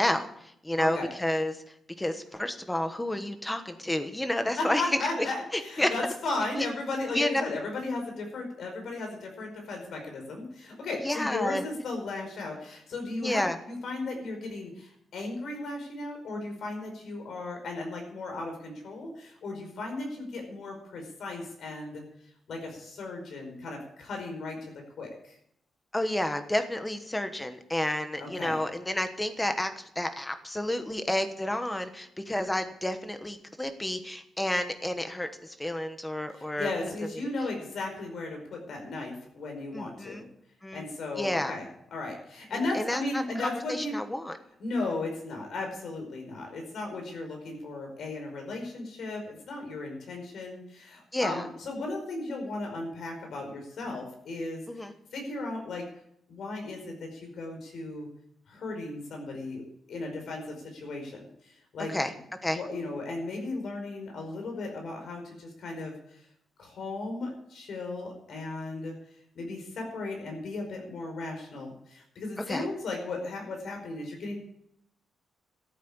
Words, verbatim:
am, you know, Okay. because because first of all, who are you talking to? You know, that's like That's fine. Everybody like you I know said, everybody has a different everybody has a different defense mechanism. Okay, so yours yeah, is the lash out. So do you have yeah. do you find that you're getting angry lashing out, or do you find that you are and and, like, more out of control? Or do you find that you get more precise and like a surgeon kind of cutting right to the quick? Oh yeah, definitely surgeon. And, you know, Okay. and then I think that act that absolutely eggs it on because I definitely clippy and and it hurts his feelings or or Yes, puts him because you in know exactly where to put that knife when you want to. mhm. And Mm, so, yeah. okay, all right. And And that's, and I that's mean, not the and that's what conversation I you want. no, it's not. Absolutely not. It's not what you're looking for, A, in a relationship. It's not your intention. Yeah. Um, so one of the things you'll want to unpack about yourself is Mhm. figure out like why is it that you go to hurting somebody in a defensive situation? Like Okay. Okay. what, you know, and maybe learning a little bit about how to just kind of calm, chill, and maybe separate and be a bit more rational. Because it Okay. sounds like what hap what's happening is you're getting